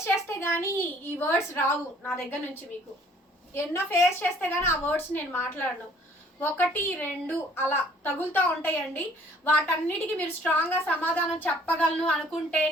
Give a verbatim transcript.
చేస్తే గానీ ఈ వర్డ్స్ రావు నా దగ్గర నుంచి. మీకు ఎన్నో ఫేస్ చేస్తే గానీ ఆ వర్డ్స్ నేను మాట్లాడను. ఒకటి రెండు అలా తగులుతూ ఉంటాయండి. వాటన్నిటికీ మీరు స్ట్రాంగ్గా సమాధానం చెప్పగలను అనుకుంటే